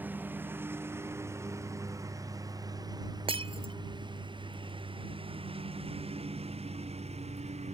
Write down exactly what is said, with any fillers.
(no speech)